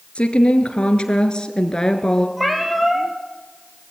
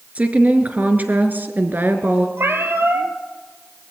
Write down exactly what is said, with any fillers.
Sickening contrasts and diabolical